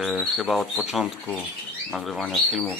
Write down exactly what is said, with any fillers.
Chyba od początku nagrywania filmów